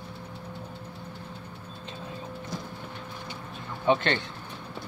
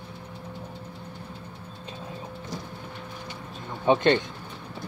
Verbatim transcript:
Okay.